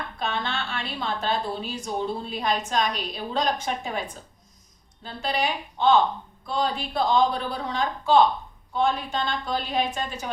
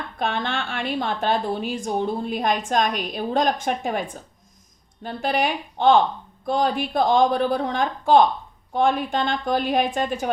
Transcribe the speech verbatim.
काना आणि मात्रा दोन्ही जोडून लिहायचं आहे, एवढं लक्षात ठेवायचं. नंतर आहे अ, क अधिक अ बरोबर होणार क. क लिहिताना क लिहायचा, त्याच्या